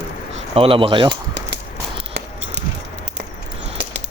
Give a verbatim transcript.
Ah, wala ba kayo?